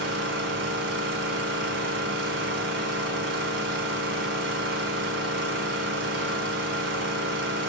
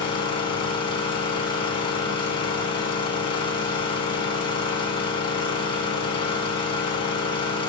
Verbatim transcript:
(no speech)